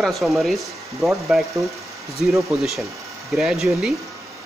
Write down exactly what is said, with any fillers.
transformer is brought back to zero position gradually